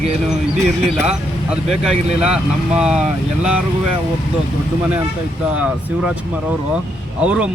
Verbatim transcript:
ಏನು ಇದು ಇರಲಿಲ್ಲ, ಅದು ಬೇಕಾಗಿರಲಿಲ್ಲ. ನಮ್ಮ ಎಲ್ಲರಿಗೂ ಒಂದು ದೊಡ್ಡ ಮನೆ ಅಂತ ಇದ್ದ ಶಿವರಾಜ್ ಕುಮಾರ್ ಅವರು ಅವರು